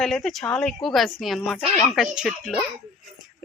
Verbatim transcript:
అయితే చాలా ఎక్కువ కాసినాయి అన్నమాట వంకాయ చెట్లు.